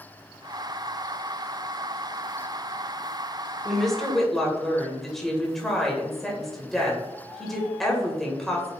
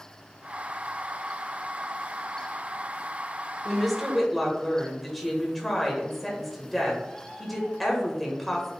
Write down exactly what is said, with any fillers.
When Mister Whitlock learned that she had been tried and sentenced to death, he did everything possible